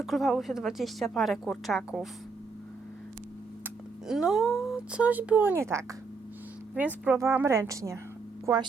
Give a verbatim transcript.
Wykluwało się dwadzieścia parę kurczaków. No, coś było nie tak. Więc próbowałam ręcznie kłaść